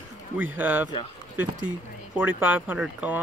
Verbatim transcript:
We have fifty, forty-five hundred kilometers.